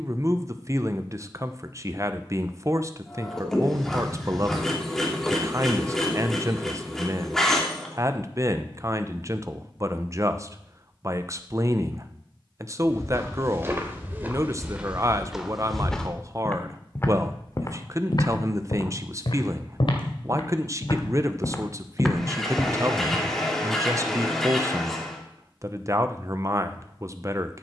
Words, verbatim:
removed the feeling of discomfort she had at being forced to think her own heart's beloved, the kindest and gentlest of men, hadn't been kind and gentle, but unjust, by explaining. And so with that girl, I noticed that her eyes were what I might call hard. Well, if she couldn't tell him the thing she was feeling, why couldn't she get rid of the sorts of feelings she couldn't tell him and just be wholesome? That a doubt in her mind was better